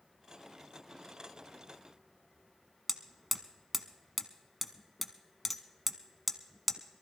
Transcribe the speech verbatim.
(no speech)